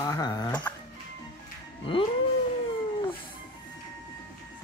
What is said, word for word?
hả?